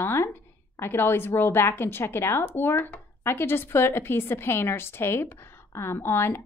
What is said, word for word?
on. I could always roll back and check it out, or I could just put a piece of painter's tape um, on